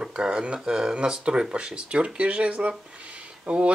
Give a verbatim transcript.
Настрой по шестерке жезлов. Вот.